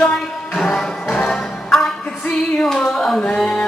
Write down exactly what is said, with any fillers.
I could see you were a man.